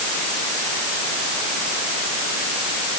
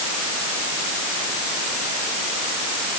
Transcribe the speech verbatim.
(no speech)